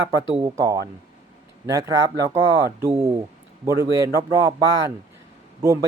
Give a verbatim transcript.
ประตูก่อนนะครับแล้วก็ดูบริเวณรอบๆบ้านรวมไป